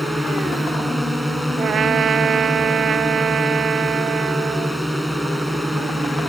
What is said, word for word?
(no speech)